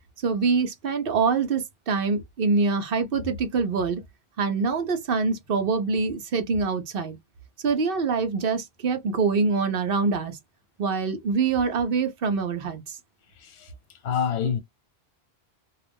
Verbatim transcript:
So we spent all this time in a hypothetical world, and now the sun's probably setting outside. So real life just kept going on around us while we are away from our huts. Ah,